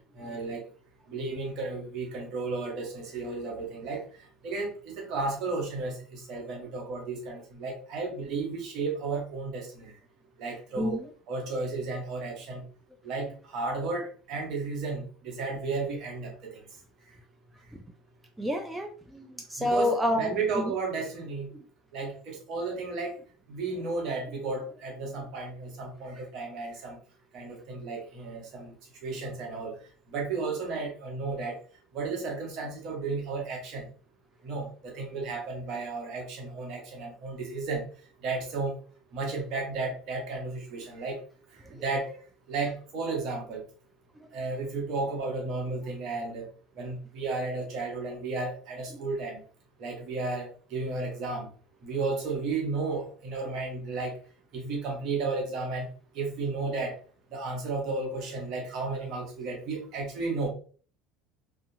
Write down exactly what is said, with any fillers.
uh, like believing con- we control our destiny is everything. Like again, it's the classical ocean is- itself when we talk about these kind of things. Like I believe we shape our own destiny, like through Mhm. our choices and our action. Like hard work and decision decide where we end up the things. Yeah, yeah. Because So, when um, we talk mhm. about destiny, like it's all the thing like we know that we got at the some point some point of time and some kind of thing like uh, some situations and all, but we also know, uh, know that what is the circumstances of doing our action. You know the thing will happen by our action, own action and own decision. That's so much impact that that kind of situation like that. Like for example, uh, if you talk about a normal thing and when we are at a childhood and we are at a school time, like we are giving our exam, we also we know in our mind like if we complete our exam and if we know that the answer of the whole question like how many marks we get, we actually know